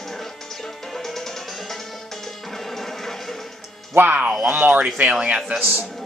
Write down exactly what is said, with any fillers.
Wow, I'm already failing at this.